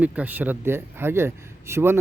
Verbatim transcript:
ಧಾರ್ಮಿಕ ಶ್ರದ್ಧೆ ಹಾಗೆ ಶಿವನ